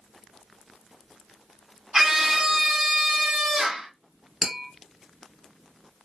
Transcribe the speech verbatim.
(no speech)